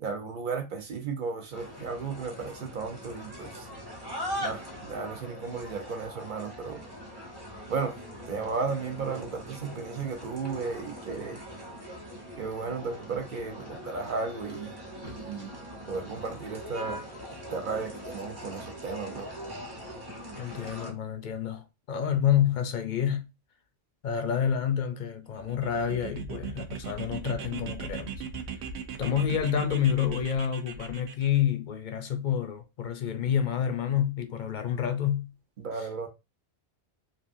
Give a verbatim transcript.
de algún lugar específico, eso es algo que me parece tonto y pues no, ya no sé ni cómo lidiar con eso, hermano, pero bueno, te llamaba también para contarte esa experiencia que tuve y que, que bueno, también para que me contaras algo y, y poder compartir esta, esta rabia que tenemos con esos temas, bro. Entiendo, hermano, entiendo. No, hermano, a seguir, a darle adelante, aunque cojamos rabia y pues las personas no nos traten como queremos. Estamos ahí al tanto, mi bro. Voy a ocuparme aquí y pues gracias por, por recibir mi llamada, hermano, y por hablar un rato. Dale, bro.